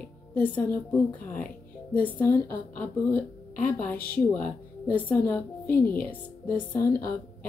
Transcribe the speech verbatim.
the son of Bukai, the son of Abu Abishua, the son of Phinehas, the son of